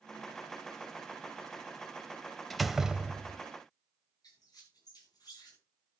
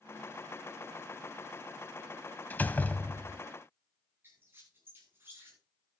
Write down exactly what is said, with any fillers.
(no speech)